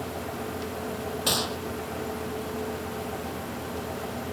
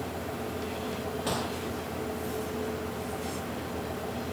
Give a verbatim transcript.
(no speech)